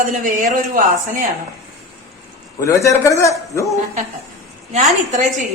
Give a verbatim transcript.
അതിന് വേറൊരു വാസനയാണ്. ഉലുവ ചേർക്കരുത്. ഞാൻ ഇത്രേ ചെയ്യും.